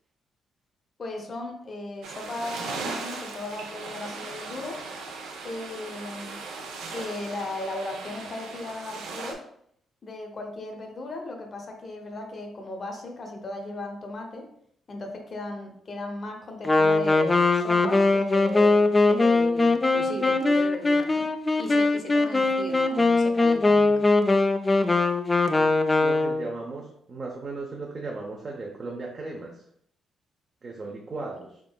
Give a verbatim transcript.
Pues son eh, sopas que todas las de la Sierra eh, que la elaboración es parecida al puré de cualquier verdura, lo que pasa que es verdad que como base casi todas llevan tomate, entonces quedan, quedan más con textura de, de sopa que, que, pues sí, de puré de verdura, ¿no? Y se, y se comen frío, ¿no? No se calientan nunca. Pues llamamos, más o menos es lo que llamamos allá en Colombia cremas, que son licuados.